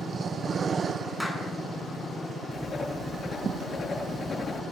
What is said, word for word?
(no speech)